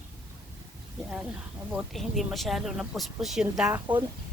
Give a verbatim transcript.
Yan, mabuti hindi masyado napuspos yung dahon.